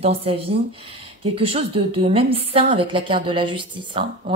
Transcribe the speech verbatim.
dans sa vie, quelque chose de, de même sain avec la carte de la justice. Hein.